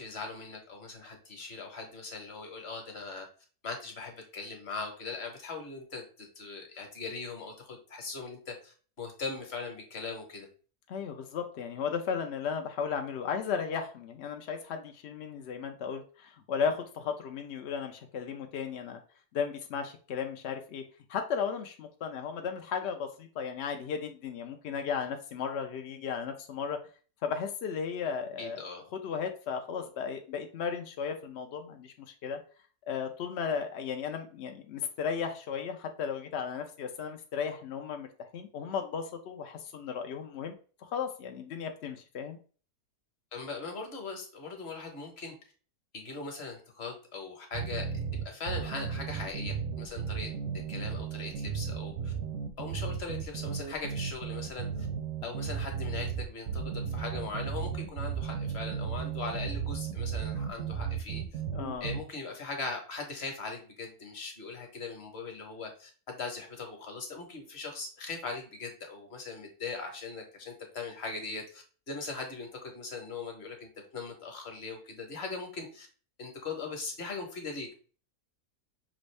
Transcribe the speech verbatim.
يزعلوا منّك أو مثلًا حد يشيل أو حد مثلًا اللي هو يقول آه، ده أنا ما عدتش باحب أتكلّم معاه وكده، لأ بتحاول إن أنت ت ت يعني تجاريهم أو تاخد تحسّسهم إن أنت مهتم فعلًا بالكلام وكده. أيوه بالضبط، يعني هو ده فعلًا اللي أنا باحاول أعمله، عايز أريّحهم، يعني أنا مش عايز حد يشيل منّي زي ما أنت قُلت، ولا ياخد في خاطره منّي ويقول أنا مش هاكلمه تاني، أنا ده ما بيسمعش الكلام مش عارف إيه، حتى لو أنا مش مقتنع، هو ما دام الحاجة بسيطة يعني عادي هي دي الدنيا، ممكن آجي على نفسي مرّة غيري ييجي على نفسه مرّة، فباحس اللي هي أكيد آآ آه. خُد وهات، فخلاص بق بقيت مرن شوية في الموضوع، ما عنديش مشكلة. آآ طول ما يعني أنا م يعني مستريّح شوية حتى لو جيت على نفسي، بس أنا مستريّح إن هُم مرتاحين وهُم اتبسطوا وحسّوا إن رأيهم مهم، فخلاص يعني الدنيا بتمشي فاهم؟ أما ما برضه بس برضه الواحد ممكن ييجي له مثلًا انتقاد أو حاجة تبقى فعلًا ح حاجة حقيقية، مثلًا طريقة كلام أو طريقة لبس أو أو مش هاقول طريقة لبس، أو مثلًا حاجة في الشغل مثلًا، أو مثلًا حد من عيلتك بينتقدك في حاجة معيّنة، هو ممكن يكون عنده حق فعلًا أو عنده على الأقل جزء مثلًا عنده حق فيه. آآ آه، ممكن يبقى في حاجة حد خايف عليك بجد، مش بيقولها كده من باب اللي هو حد عايز يحبطك وخلاص، لأ ممكن يبقى في شخص خايف عليك بجد أو مثلًا متضايق عشانك عشان أنت بتعمل الحاجة ديّة، زي مثلًا حد بينتقد مثلًا نومك، بيقول لك أنت بتنام متأخر ليه وكده، دي حاجة ممكن انتقاد آه، بس دي حاجة مفيدة ليك.